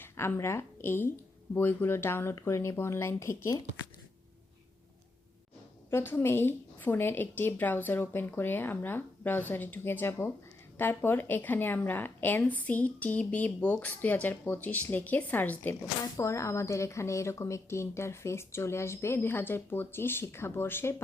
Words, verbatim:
আমরা এই বইগুলো ডাউনলোড করে নেব অনলাইন থেকে। প্রথমেই ফোনের একটি ব্রাউজার ওপেন করে আমরা ব্রাউজারে ঢুকে যাব। তারপর এখানে আমরা N C T B books দুই হাজার পঁচিশ লিখে সার্চ দেব। তারপর আমাদের এখানে এরকম একটি ইন্টারফেস চলে আসবে। দুই হাজার পঁচিশ শিক্ষাবর্ষের